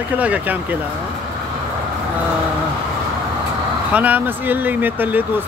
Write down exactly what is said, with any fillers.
Kiloga kam keladi. Xonamiz ellik metrli do'stlar.